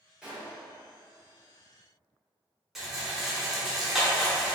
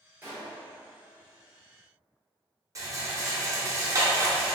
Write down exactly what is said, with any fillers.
(no speech)